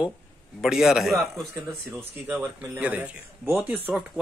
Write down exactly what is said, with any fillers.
बढ़िया रहे। आपको इसके अंदर सिरोस्की का वर्क मिलने वाला है, बहुत ही सॉफ्ट